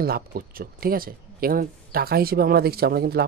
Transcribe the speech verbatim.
লাভ করছো, ঠিক আছে। এখানে টাকা হিসেবে আমরা দেখছি আমরা কিন্তু লাভ